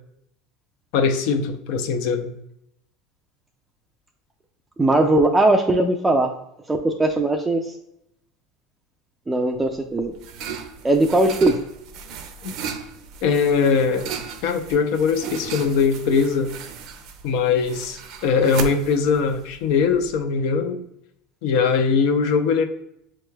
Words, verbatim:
parecido, por assim dizer. Marvel... Ah, eu acho que eu já ouvi falar. São com os personagens... Não, não tenho certeza. É de qual estúdio? É... Cara, pior que agora eu esqueci o nome da empresa, mas é é uma empresa chinesa, se eu não me engano. E aí o jogo ele é